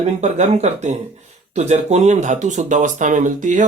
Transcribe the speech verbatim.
kelvin पर गर्म करते हैं तो जर्कोनियम धातु शुद्ध अवस्था में मिलती है